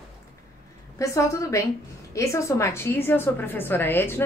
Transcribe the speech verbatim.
Pessoal, tudo bem? Esse é o Somatize, eu sou a professora Edna